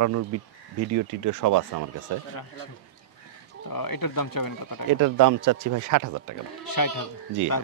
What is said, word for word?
Video টিডিও সব আছে আমার কাছে। এটার দাম চাবেন কত টাকা? এটার দাম চাচ্ছি ভাই ষাট হাজার টাকা। ষাট হাজার জি।